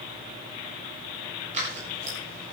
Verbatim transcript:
(no speech)